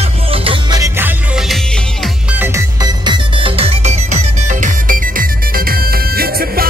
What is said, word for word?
(no speech)